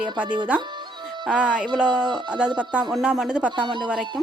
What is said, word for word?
பதிவு தான். இவ்வளோ, அதாவது பத்தாம் ஒன்றாம் ஆண்டு பத்தாம் ஆண்டு வரைக்கும்